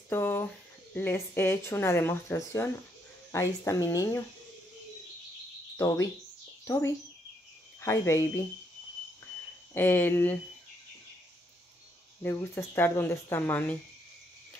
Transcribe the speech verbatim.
Esto les he hecho una demostración. Ahí está mi niño. Toby. Toby. Hi, baby. Él le gusta estar donde está mami.